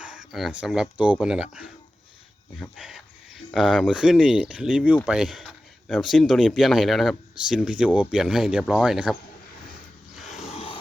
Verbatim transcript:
อ่าสำหรับโตเพิ่นนั่นแหละนะครับอ่าเมื่อคืนนี้รีวิวไปนะครับสิ้นตัวนี้เปลี่ยนให้แล้วนะครับสิ้น พี ที โอ เปลี่ยนให้เรียบร้อยนะครับ